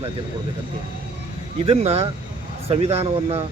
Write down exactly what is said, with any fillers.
ಕೊಡಬೇಕಂತ ಇದನ್ನು ಸಂವಿಧಾನವನ್ನು